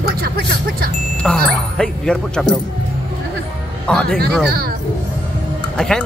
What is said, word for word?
Pork chop, pork chop, pork chop. Ah, hey, you got a pork chop, bro. Oh, it didn't grow. I kind